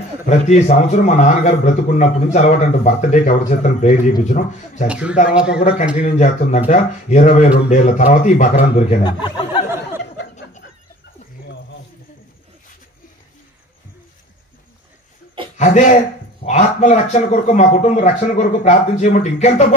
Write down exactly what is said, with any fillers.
ప్రతి సంవత్సరం మా నాన్నగారు బ్రతుకున్నప్పటి నుంచి అలవాటు అంటే బర్త్డేకి ఎవరి చేతను ప్రేయర్ చేయించడం, చచ్చిన తర్వాత కూడా కంటిన్యూ చేస్తుందంట. ఇరవై రెండేళ్ల తర్వాత ఈ బకరాన్ని దొరికానండి. అదే ఆత్మల రక్షణ కొరకు, మా కుటుంబ రక్షణ కొరకు ప్రార్థన చేయమంటే ఇంకెంత